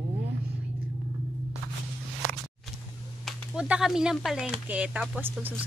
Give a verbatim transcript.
Punta kami ng palengke, tapos pagsusunod